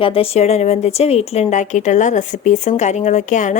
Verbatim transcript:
ഏകാദശിയോടനുബന്ധിച്ച് വീട്ടിലുണ്ടാക്കിയിട്ടുള്ള റെസിപ്പീസും കാര്യങ്ങളൊക്കെയാണ്.